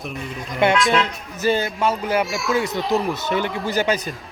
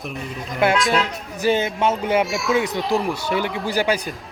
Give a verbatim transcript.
যে মালগুলো আপনার পড়ে গেছিল তরমুজ, সেগুলো কি বুঝে পাইছেন?